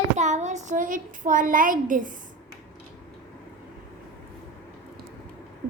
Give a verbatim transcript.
tower, so it fall like this.